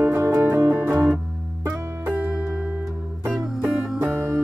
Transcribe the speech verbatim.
(no speech)